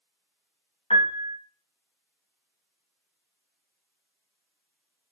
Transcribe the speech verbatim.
(no speech)